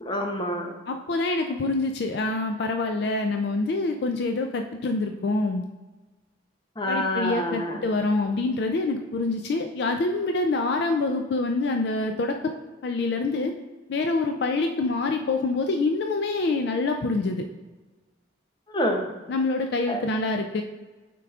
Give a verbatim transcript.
ஆமா. அப்போ தான் எனக்கு புரிஞ்சுச்சு. ஆ பரவால்ல. நம்ம வந்து கொஞ்சம் ஏதோ கத்துட்டு இருந்திருக்கோம். படிப்படியா ஆ. கத்துட்டு வரோம் அப்டின்றது எனக்கு புரிஞ்சுச்சு. அதுவும் விட இந்த ஆறாம் வகுப்பு வந்து அந்த தொடக்க பள்ளியிலருந்து வேற ஒரு பள்ளிக்கு மாறி போகும்போது இன்னமுமே நல்லா புரிஞ்சது. ம். நம்மளோட கையெழுத்து நல்லா இருக்கு.